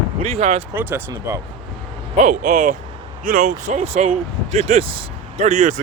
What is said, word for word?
What are you guys protesting about? Oh, uh, you know, so-and-so did this thirty years